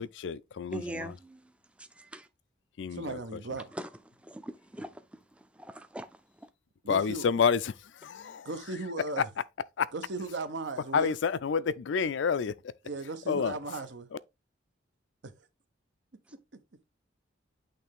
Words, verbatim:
Look shit, come lose yeah. more. He even got a question. Bobby, somebody's go see who uh go see who got mine. I mean something with the green earlier. Yeah, go see Hold who on. got mine with.